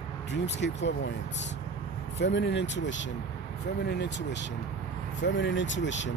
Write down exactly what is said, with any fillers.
Dreamscape Clairvoyance. Feminine intuition. Feminine intuition. Feminine intuition.